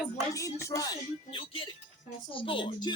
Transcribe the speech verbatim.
voice you get it. Score two.